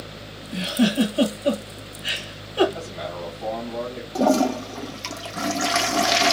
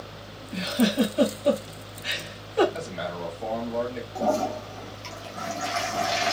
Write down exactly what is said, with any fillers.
As a matter of form, Lord Nick.